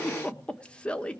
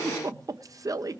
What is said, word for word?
Silly